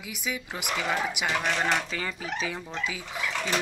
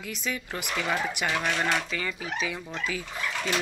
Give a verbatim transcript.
घी से। फिर उसके बाद चाय वाय बनाते हैं, पीते हैं। बहुत ही